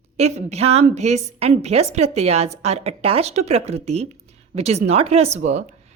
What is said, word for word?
If bhyam, bhis, and bhyas pratyayas are attached to Prakriti, which is not Hrasva,